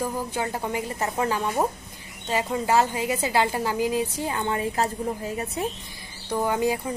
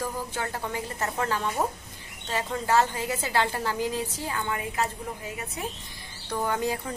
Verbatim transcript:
হোক, জলটা কমে গেলে তারপর নামাবো। তো এখন ডাল হয়ে গেছে, ডালটা নামিয়ে নিয়েছি, আমার এই কাজগুলো হয়ে গেছে। তো আমি এখন